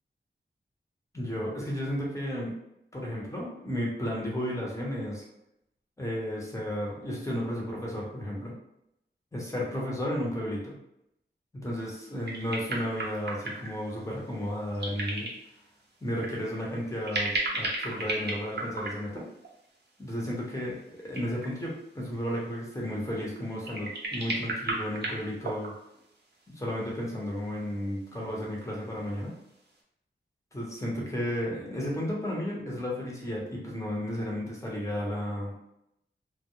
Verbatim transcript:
Yo, es que yo siento que, por ejemplo, mi plan de jubilación es eh, ser, yo estoy estudiando para ser profesor, por ejemplo, es ser profesor en un pueblito. Entonces, eh, no es una vida así como súper acomodada, ni, ni requieres una cantidad absurda de dinero para alcanzar esa meta. Entonces, siento que en ese punto yo es probable que esté muy feliz, como estando muy tranquilo en el pueblito, solamente pensando como en cuál va a ser mi clase para mañana. Entonces siento que ese punto para mí es la felicidad y pues no necesariamente está ligada a la,